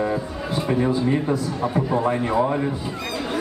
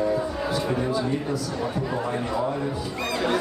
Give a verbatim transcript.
Os pneus Micas, a Putoline óleos.